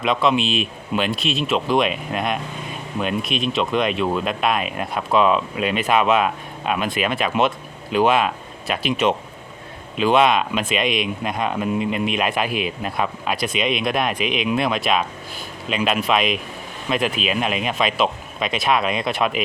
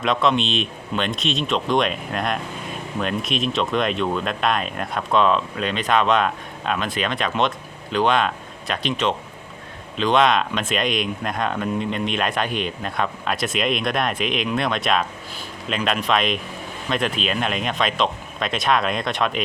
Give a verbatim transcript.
แล้วก็มีเหมือนขี้จิ้งจกด้วยนะฮะเหมือนขี้จิ้งจกด้วยอยู่ด้านใต้นะครับก็เลยไม่ทราบว่าอ่ามันเสียมาจากมดหรือว่าจากจิ้งจกหรือว่ามันเสียเองนะฮะมันมันมีหลายสาเหตุนะครับอาจจะเสียเองก็ได้เสียเองเนื่องมาจากแรงดันไฟไม่เสถียรอะไรเงี้ยไฟตกไฟกระชากอะไรเงี้ยก็ช็อตเอง